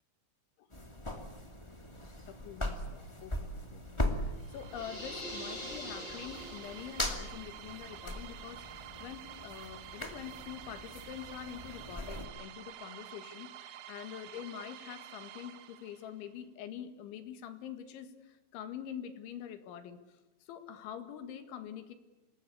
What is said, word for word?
Approvals. Okay, okay. So uh, this might be happening many a times in between the recording because when uh, you know when few participants are into recording into the conversation and uh, they might have something to face or maybe any maybe something which is coming in between the recording. So how do they communicate?